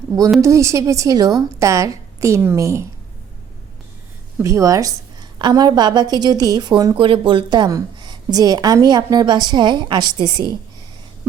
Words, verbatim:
বন্ধু হিসেবে ছিল তার তিন মেয়ে। ভিউয়ার্স, আমার বাবাকে যদি ফোন করে বলতাম যে আমি আপনার বাসায় আসতেছি,